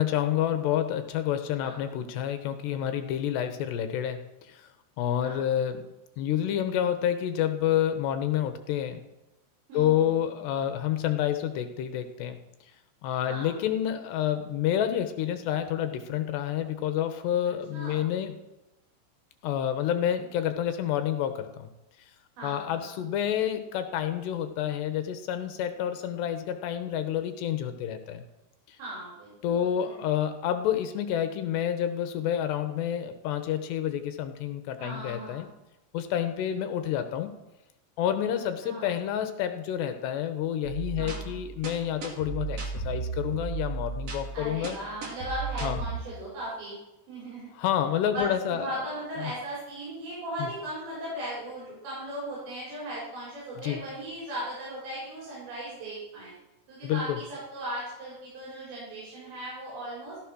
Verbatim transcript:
चाहूँगा और बहुत अच्छा क्वेश्चन आपने पूछा है क्योंकि हमारी डेली लाइफ से रिलेटेड है और यूजुअली हम क्या होता है कि जब मॉर्निंग में उठते हैं तो हुँ, अ, हम सनराइज़ तो देखते ही देखते हैं। अ, हाँ। लेकिन अ, मेरा जो एक्सपीरियंस रहा है थोड़ा डिफरेंट रहा है बिकॉज़ ऑफ अच्छा, मैंने अ, मतलब मैं क्या करता हूँ जैसे मॉर्निंग वॉक करता हूँ। अ, हाँ। अब सुबह का टाइम जो होता है जैसे सनसेट और सनराइज़ का टाइम रेगुलरली चेंज होते रहता है। हाँ, तो बिल्कुल होता है। अ, अब इसमें क्या है कि मैं जब सुबह अराउंड में पाँच या छह बजे के समथिंग का टाइम हाँ, रहता है, हाँ। उस टाइम पे मैं उठ जाता हूँ और मेरा सबसे अच्छा, पहला स्टेप जो रहता है वो यही है हाँ। कि मैं या तो थोड़ी बहुत एक्सरसाइज़ करूँगा या मॉर्निंग वॉक अरे करूँगा। वाह! मतलब आप हेल्थ हाँ, कॉन्शियस हो काफ़ी। हाँ, मतलब और थोड़ा-सा सुबह का मतलब हुँ, ऐसा सीन ये बहुत हुँ, ही कम मतलब रे वो जो कम लोग होते हैं जो हेल्थ कॉन्शियस होते जी, हैं, वही ज़्यादातर होता है कि वो सनराइज़ देख पाएँ। क्योंकि बिल्कुल। बाकी सब तो आजकल की तो जो जनरेशन है वो ऑलमोस्ट